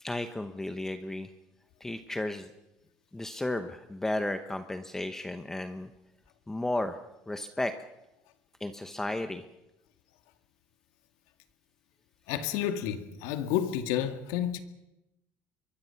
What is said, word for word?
I completely agree. Teachers deserve better compensation and more respect in society. Absolutely. A good teacher can